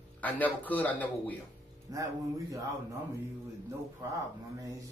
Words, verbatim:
I never could, I never will. Not when we can outnumber you with no problem. I mean, it's